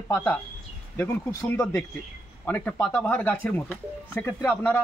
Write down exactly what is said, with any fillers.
পাতা দেখুন খুব সুন্দর দেখতে, অনেকটা পাতাবাহার গাছের মতো। সেক্ষেত্রে আপনারা